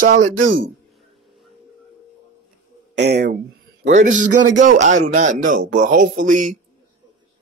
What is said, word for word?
solid dude. And where this is going to go, I do not know. But hopefully